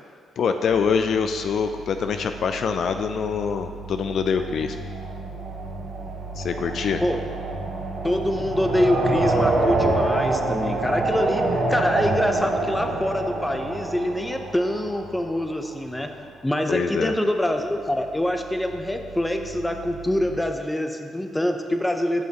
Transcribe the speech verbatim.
Pô, até hoje eu sou completamente apaixonado no Todo Mundo Odeia o Chris. Você curtia? Pô, todo mundo odeia o Chris, marcou demais também. Cara, aquilo ali, cara, é engraçado que lá fora do país ele nem é tão famoso assim, né? Mas Pois aqui é. dentro do Brasil, cara, eu acho que ele é um reflexo da cultura brasileira, assim, de um tanto, que o brasileiro